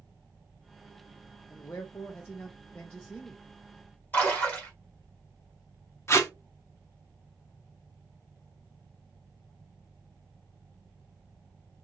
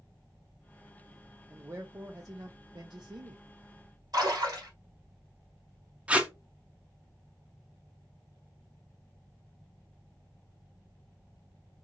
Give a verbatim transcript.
And wherefore has he not been deceived?